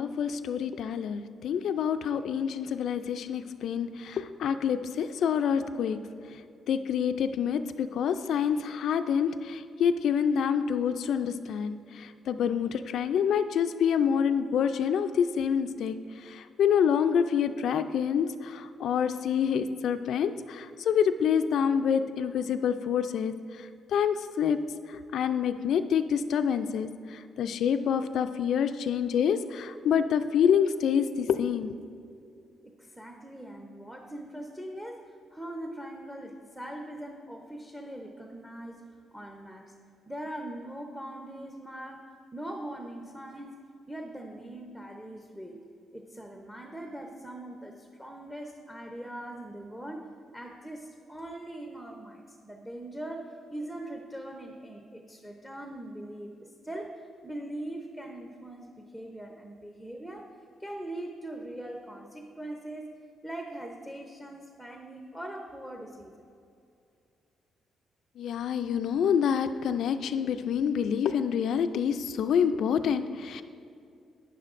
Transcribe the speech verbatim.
Powerful storyteller. Think about how ancient civilization explained eclipses or earthquakes. They created myths because science hadn't yet given them tools to understand. The Bermuda Triangle might just be a modern version of the same instinct. We no longer fear dragons or sea serpents, so we replace them with invisible forces, time slips, and magnetic disturbances. The shape of the fear changes, but the feeling stays the same. Exactly, and what's interesting is how the triangle itself isn't officially recognized on maps. There are no boundaries marked, no warning signs, yet the name carries weight. It's a reminder that some of the strongest ideas in the world exist only in our minds. The danger isn't written in ink, it's written in belief. Still, belief can influence behavior, and behavior can lead to real consequences like hesitation, panic, or a poor decision. Yeah, you know that connection between belief and reality is so important.